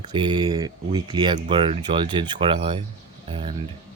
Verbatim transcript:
weekly একবার জল change করা হয় অ্যান্ড